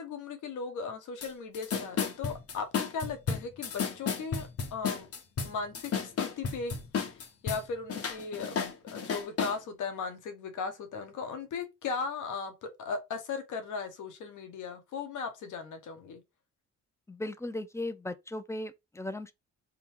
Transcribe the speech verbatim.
उम्र के लोग अ, सोशल मीडिया चला रहे हैं, तो आपको क्या लगता है कि बच्चों के अ, मानसिक स्थिति पे या फिर उनकी अ, जो विकास होता है, मानसिक विकास होता है उनका, उन पे क्या अ, प अ, असर कर रहा है सोशल मीडिया? वो मैं आपसे जानना चाहूँगी। बिल्कुल देखिए, बच्चों पे अगर हम